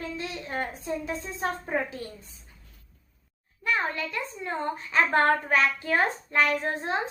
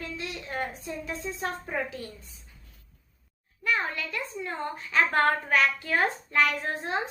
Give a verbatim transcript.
in the uh, synthesis of proteins. Now let us know about vacuoles, lysosomes,